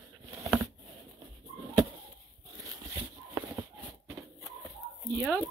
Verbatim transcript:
Yep.